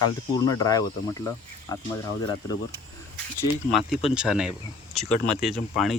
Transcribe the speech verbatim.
काल ते पूर्ण ड्राय होतं, म्हटलं आतमध्ये राहू दे रात्रभर. ची माती पण छान आहे बघा, चिकट माती, याच्यात पाणी